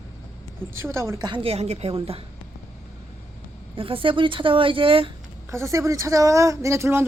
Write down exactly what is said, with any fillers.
치우다 보니까 한 개 한 개 배운다. 야, 가 세븐이 찾아와 이제. 가서 세븐이 찾아와. 너네 둘만